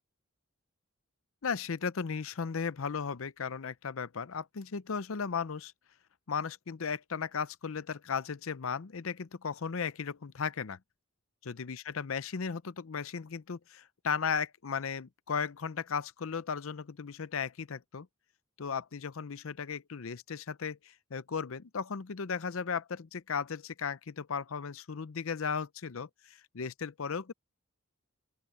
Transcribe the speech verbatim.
না সেটা তো নিঃসন্দেহে ভালো হবে। কারণ একটা ব্যাপার, আপনি যেহেতু আসলে মানুষ, মানুষ কিন্তু একটানা কাজ করলে তার কাজের যে মান, এটা কিন্তু কখনোই একই রকম থাকে না। যদি বিষয়টা মেশিনের হতো তো মেশিন কিন্তু টানা এক মানে কয়েক ঘন্টা কাজ করলেও তার জন্য কিন্তু বিষয়টা একই থাকতো। তো আপনি যখন বিষয়টাকে একটু রেস্টের সাথে এ করবেন, তখন কিন্তু দেখা যাবে আপনার যে কাজের যে কাঙ্ক্ষিত পারফরম্যান্স শুরুর দিকে যা হচ্ছিল, রেস্টের পরেও